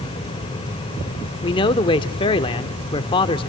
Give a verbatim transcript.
We know the way to Fairyland, where Father's